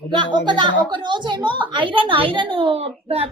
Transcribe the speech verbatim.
ఒక ఒక రోజేమో ఐరన్ ఐరన్